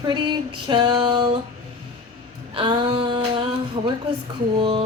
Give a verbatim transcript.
Pretty chill. Uh, work was cool.